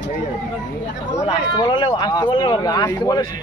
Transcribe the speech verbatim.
আসতে বললে আসতে বললে আসতে বলে